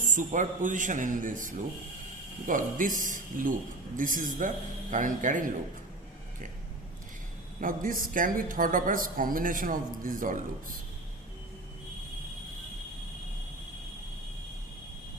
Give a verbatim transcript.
superposition in this loop, because this loop, this is the current carrying loop. Okay. Now this can be thought of as combination of these all loops.